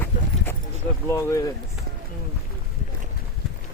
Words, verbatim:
Burada vlog ederiz.